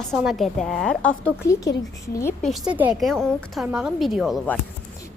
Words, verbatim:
basana qədər avtoklikeri yükləyib beş dəqiqəyə onu qurtarmağın bir yolu var.